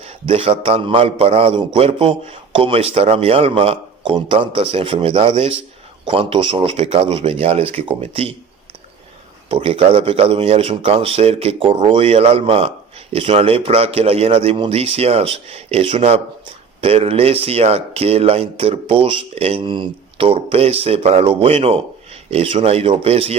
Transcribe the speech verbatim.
Deja tan mal parado un cuerpo, ¿cómo estará mi alma con tantas enfermedades? ¿Cuántos son los pecados veniales que cometí? Porque cada pecado venial es un cáncer que corroe el alma, es una lepra que la llena de inmundicias, es una perlesia que la interpos entorpece para lo bueno, es una hidropesia